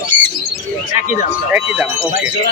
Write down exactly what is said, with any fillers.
একই দাম একই দাম ওকে।